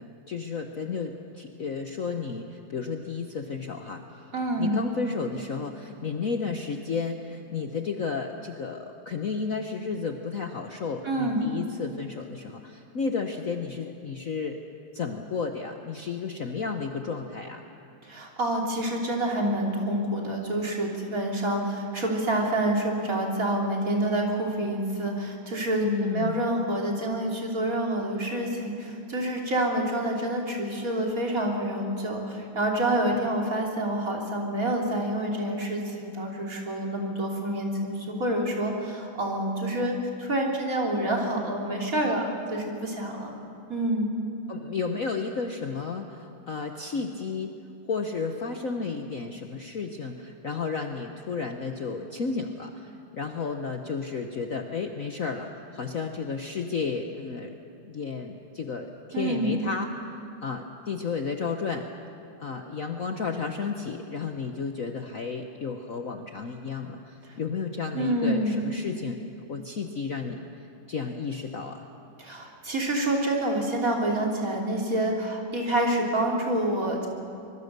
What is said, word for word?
就是说咱就提呃，说你比如说第一次分手哈，你刚嗯。分手的时候，你那段时间，你的这个这个肯定应该是日子不太好受，你第一次分手的时候，那段时间你是你是怎么过的呀？你是一个什么样的一个状态啊？哦，其实真的还蛮痛苦的，就是基本上吃不下饭、睡不着觉，每天都在空腹一次，就是没有嗯。任何的精力去做任何的事情，就是这样的状态真的持续了非常非常久。然后直到有一天我发现我好像没有再因为这件事情导致说有那么多负面情绪，或者说，呃，就是突然之间我人好了，没事儿了，就是不想了。嗯。嗯，有没有一个什么，呃，契机，或是发生了一点什么事情，然后让你突然地就清醒了，然后呢，就是觉得，诶，没事儿了，好像这个世界，呃，也这个天也没塌，嗯。啊，地球也在照转，啊，阳光照常升起，然后你就觉得还又和往常一样了，有没有这样的一个什么嗯。事情或契机让你这样意识到啊？其实说真的，我现在回想起来，那些一开始帮助我